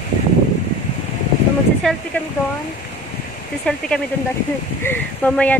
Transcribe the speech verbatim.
So, magsiselfie kami doon. Magsiselfie kami doon dati. Mamaya